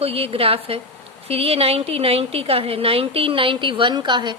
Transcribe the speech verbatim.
तो ये ग्राफ है। फिर ये नाइनटीन नाइंटी का है, नाइनटीन नाइंटी वन का है,